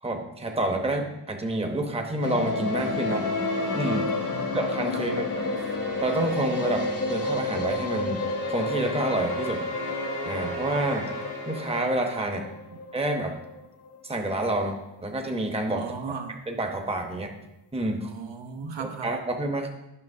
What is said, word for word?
พอแบบแชร์ต่อเราก็ได้ อาจจะมีแบบลูกค้าที่มาลองมากินมากขึ้นเนาะ อืม สำคัญคือ เราต้องคงระดับคุณภาพอาหารไว้ให้มันคงที่ แล้วก็อร่อยที่สุด อา เพราะว่าลูกค้าเวลาทานเนี่ย จะได้แบบสั่งจากร้านเราเนาะ แล้วก็จะมีการบออ๋ก อ เป็นปากต่อปาก อย่างเงี้ย อืม อ๋อ ครลูกค้าับ ๆ เราเพิ่มมาก